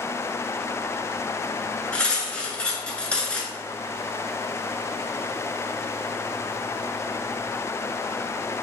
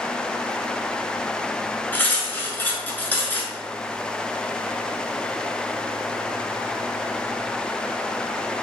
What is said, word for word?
(no speech)